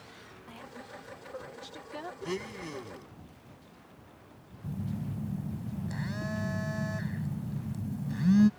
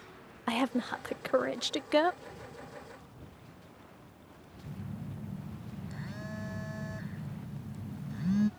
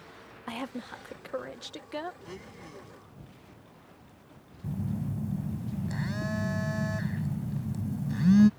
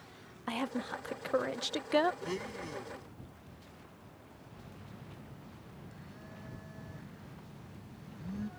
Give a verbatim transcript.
I have not the courage to go.